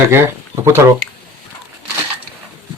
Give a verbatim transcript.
이렇게 덮어타로